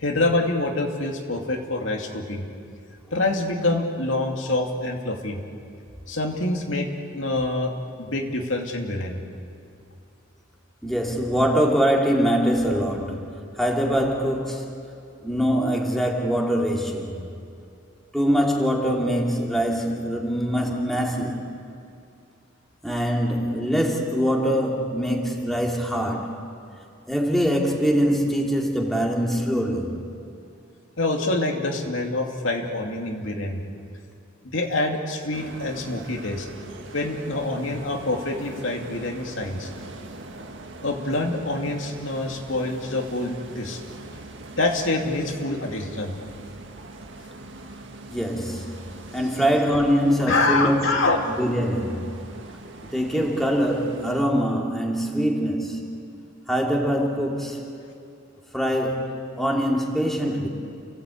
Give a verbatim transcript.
Hyderabadi water feels perfect for rice cooking. Rice become long, soft, and fluffy. Some things make a big difference in biryani. Yes, water quality matters a lot. Hyderabad cooks know exact water ratio. Too much water makes rice mas- messy, and less water makes rice hard. Every experience teaches the balance slowly. I also like the smell of fried onion in biryani. They add sweet and smoky taste. When the onion are perfectly fried, biryani shines. A blunt onion uh, spoils the whole dish. That step needs full attention. Yes, and fried onions are full of biryani. They give color, aroma, and sweetness. Hyderabad cooks fry onions patiently.